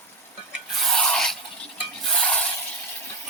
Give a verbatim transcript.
(no speech)